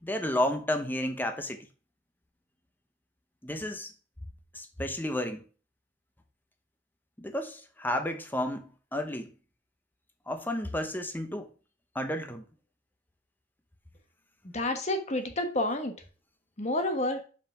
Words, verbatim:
their long term hearing capacity. This is especially worrying because habits formed early often persist into adulthood. That's a critical point. Moreover,